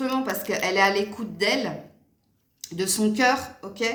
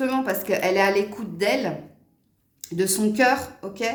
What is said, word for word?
parce qu'elle est à l'écoute d'elle, de son cœur, ok?